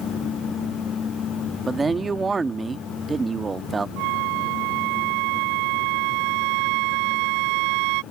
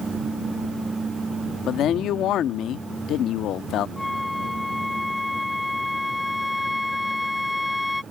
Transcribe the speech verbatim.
But then you warned me, didn't you, old fella?